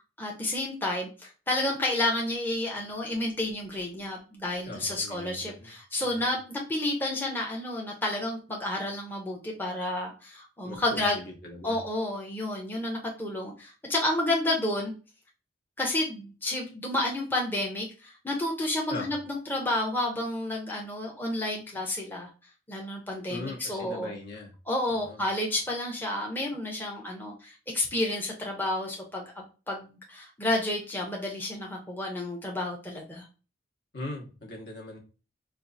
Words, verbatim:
At the same time, talagang kailangan niya i-ano, i-maintain yung grade niya dahil dun sa scholarship. Okey. So, na napilitan siya na ano, na talagang mag-aral ng mabuti para, oh, maka-grad Magpursige talaga. oo, yun, yun ang nakatulong. At saka ang maganda dun, kasi si dumaan yung pandemic, natuto siya maghanap Oo. ng trabaho habang nag-ano, online class sila, lalo na Hmm, pandemic. ah, So sinabay niya, oo, oo. college pa lang siya, meron na siyang ano, experience sa trabaho. So, pag ap pag-graduate niya madali siya nakakuha ng trabaho talaga. Hmm, maganda naman.